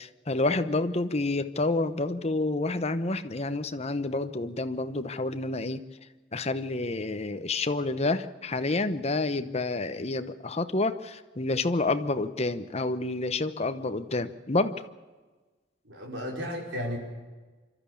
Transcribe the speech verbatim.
فالواحد برضه بيتطور برضه واحدة عن واحدة، يعني مثلا عندي برضه قدام برضه بحاول إن أنا إيه أخلي الشغل ده حاليا ده يبقى يبقى خطوة لشغل أكبر قدام أو لشركة أكبر قدام برضه. ما دي حقيقة يعني.